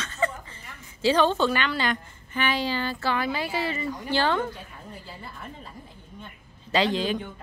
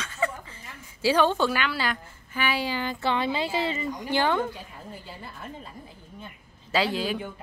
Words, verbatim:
Chị Thu phường năm nè. Hai coi mấy cái nhóm đại diện